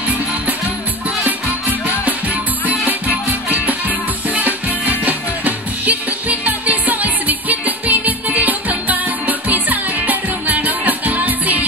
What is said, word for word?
(no speech)